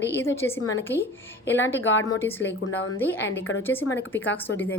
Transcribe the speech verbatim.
ఇది వచ్చేసి మనకి ఎలాంటి గాడ్ మోటివ్స్ లేకుండా ఉంది. అండ్ ఇక్కడ వచ్చేసి మనకి పికాక్స్ తో డిజైన్